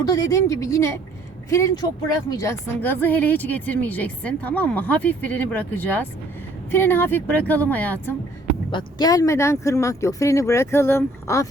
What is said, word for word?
Burada dediğim gibi yine freni çok bırakmayacaksın. Gazı hele hiç getirmeyeceksin. Tamam mı? Hafif freni bırakacağız. Freni hafif bırakalım hayatım. Bak gelmeden kırmak yok. Freni bırakalım. Aferin.